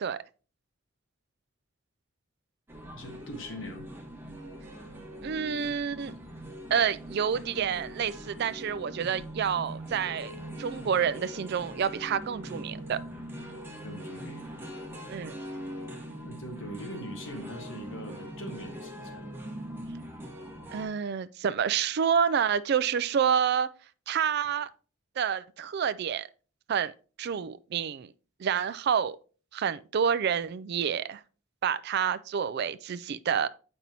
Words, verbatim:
对，深度巡流。嗯，呃，有点类似，但是我觉得要在中国人的心中要比他更著名的。更注意。嗯，那就等于这个女性她是一个很正面的形象。嗯，怎么说呢？就是说它的特点很著名，然后很多人也把它作为自己的